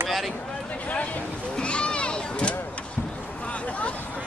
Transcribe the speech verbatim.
Maddie.